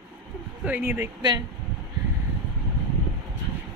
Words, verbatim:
कोई नहीं, देखते हैं।